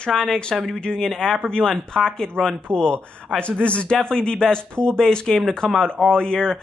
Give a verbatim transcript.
Electronics. I'm going to be doing an app review on Pocket Run Pool. Alright, so this is definitely the best pool-based game to come out all year.